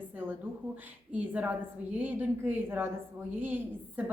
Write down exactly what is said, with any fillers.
сили духу і заради своєї доньки, і заради своєї себе.